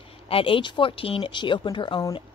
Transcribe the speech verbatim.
At age fourteen, she opened her own